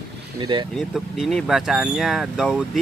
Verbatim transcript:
Ini deh. Ini tuh ini bacaannya Daudi